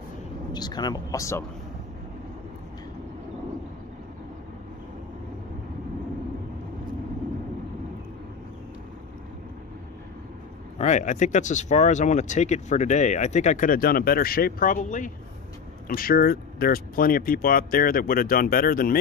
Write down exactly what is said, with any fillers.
which is kind of awesome. All right, I think that's as far as I want to take it for today. I think I could have done a better shape probably. I'm sure there's plenty of people out there that would have done better than me.